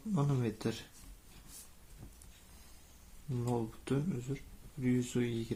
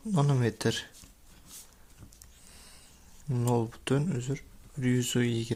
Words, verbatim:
nanometr nol butun üzeri yüz y